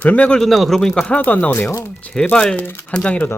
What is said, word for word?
불맥을 둔다가 그러고 보니까 하나도 안 나오네요. 제발 한 장이라도